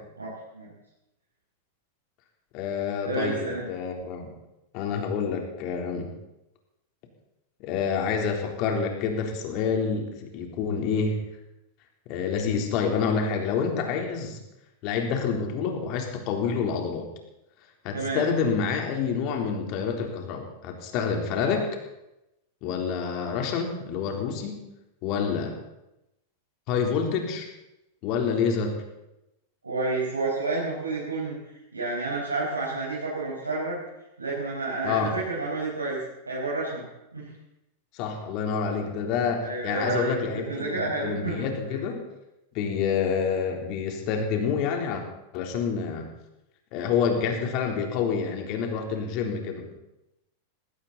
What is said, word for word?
آه ايه رأيك طيب السنة دي؟ آه انا هقول لك آه آه عايز افكر لك كده في سؤال يكون ايه آه لذيذ. طيب انا هقول لك حاجه، لو انت عايز لعيب داخل البطوله وعايز تقوي له العضلات، تمام. هتستخدم معاه اي نوع من تيارات الكهرباء؟ هتستخدم فلادك، ولا راشن اللي هو الروسي، ولا هاي فولتج، ولا ليزر؟ كويس، هو سؤال المفروض يكون، يعني انا مش عارفه عشان دي فترة متخرج، لكن انا انا انا اه فاكر المعلومة دي كويس. آه، هو الرشن. صح، الله ينور عليك. ده ده يعني ايوه، عايز اقول لك لعيبه ذاكرة حلوة. الاولمبيات وكده بي بيستخدموه يعني علشان آه، هو الجهاز ده فعلا بيقوي، يعني كأنك رحت الجيم كده.